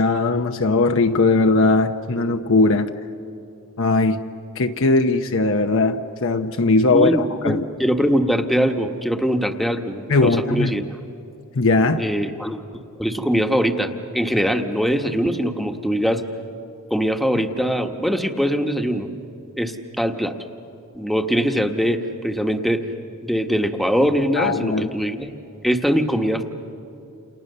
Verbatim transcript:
Ah, demasiado rico, de verdad, es una locura. Ay, qué, qué delicia, de verdad. O sea, se me hizo agua en la Y boca. bueno, quiero preguntarte algo, quiero preguntarte algo, me causa Pregúntame. curiosidad. ¿Ya? Eh, ¿cuál, cuál es tu comida favorita? En general, no de desayuno, sino como que tú digas, comida favorita, bueno, sí, puede ser un desayuno, es tal plato. No tiene que ser de precisamente de- del Ecuador ni nada, sino que tú digas, esta es mi comida